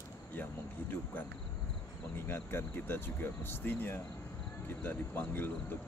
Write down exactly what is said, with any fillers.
yang menghidupkan, mengingatkan kita juga mestinya kita dipanggil untuk